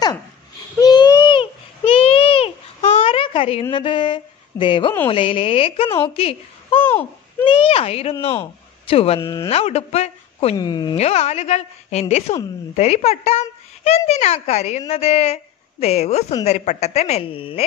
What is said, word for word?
ശബ്ദം. നീ നീ ആരാ കരയുന്നത്? ദേവമൂലയിലേക്ക് നോക്കി. ഓ, നീ ആയിരുന്നോ? ചുവന്ന ഉടുപ്പ്, കുഞ്ഞു വാലുകൾ, എൻ്റെ സുന്ദരി പട്ടം, എന്തിനാ കരയുന്നത്? ദേവു സുന്ദരി പട്ടത്തെ മെല്ലെ